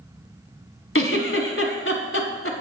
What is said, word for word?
(no speech)